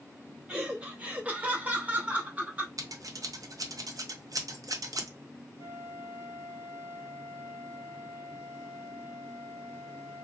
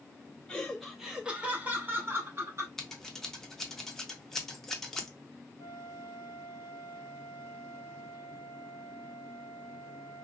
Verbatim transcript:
(no speech)